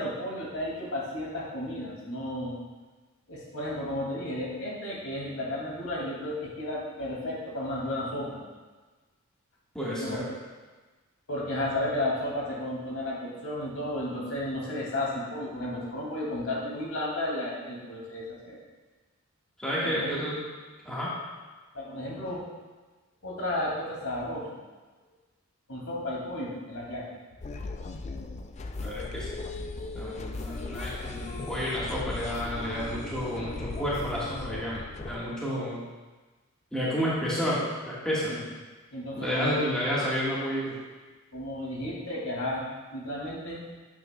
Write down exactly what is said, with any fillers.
pollo está hecho para ciertas comidas, no es, por ejemplo, como te dije, este que es la carne dura, yo creo que queda perfecto para una buena sopa. Puede ser. Porque a saber que la sopa se pone la cocción y todo, entonces no se deshace el pollo. Por ejemplo, si pone un pollo con carne muy blanda, el pollo se deshace. ¿Sabes qué? Yo te... Ajá. Por ejemplo, otra cosa es arroz con sopa y pollo en la que hay. La verdad es que sí. El pollo y la sopa le da, le da mucho, mucho cuerpo a la sopa, digamos. Le da mucho. Le da como espesor, la espesa. Entonces, la deja sabiendo muy. Como dijiste, que ajá, literalmente